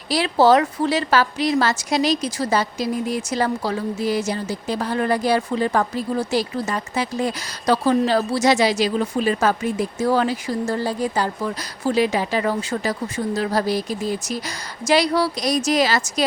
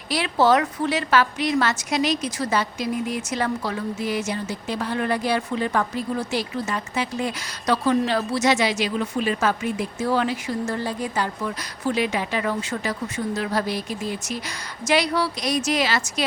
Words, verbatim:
এরপর ফুলের পাপড়ির মাঝখানে কিছু দাগ টেনে দিয়েছিলাম কলম দিয়ে, যেন দেখতে ভালো লাগে। আর ফুলের পাপড়িগুলোতে একটু দাগ থাকলে তখন বোঝা যায় যে এগুলো ফুলের পাপড়ি, দেখতেও অনেক সুন্দর লাগে। তারপর ফুলের ডাঁটার অংশটা খুব সুন্দরভাবে এঁকে দিয়েছি। যাই হোক, এই যে আজকে